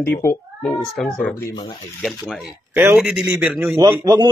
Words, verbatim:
Hindi po, mong scam sir. Problema nga eh, ganito nga eh. Kaya, hindi deliver nyo, hindi. Wag, wag mo